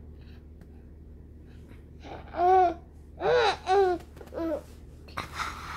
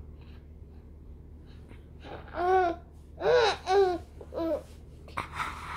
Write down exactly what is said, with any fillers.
(no speech)